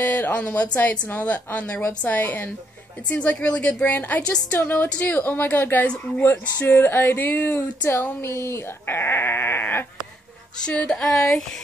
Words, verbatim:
on the websites and all that on their website, and it seems like a really good brand. I just don't know what to do. Oh my god, guys, what should I do? Tell me. Ah, should I